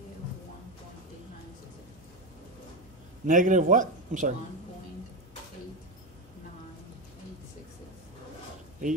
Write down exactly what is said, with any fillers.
Negative what? I'm sorry. one point eight nine eight six six.